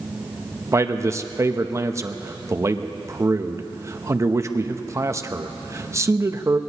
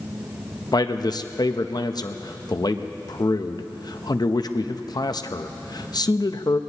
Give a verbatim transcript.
Spite of this favored lancer, the late Prude, under which we have classed her, suited her